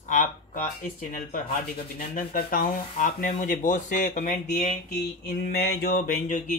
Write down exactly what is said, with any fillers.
आपका इस चैनल पर हार्दिक अभिनंदन करता हूं। आपने मुझे बहुत से कमेंट दिए कि इनमें जो बेंजो की